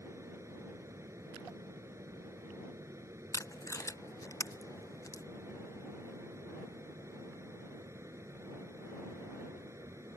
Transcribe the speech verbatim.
(no speech)